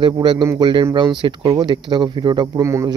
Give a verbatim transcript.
পুরো একদম golden brown set করব। দেখতে থাকো ভিডিওটা পুরো মনোযোগ